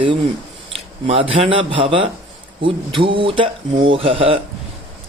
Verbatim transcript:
மதன பவ உத்தூத மோக